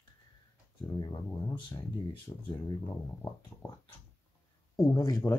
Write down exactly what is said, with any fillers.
zero virgola due uno sei diviso zero virgola uno quattro quattro, uno virgola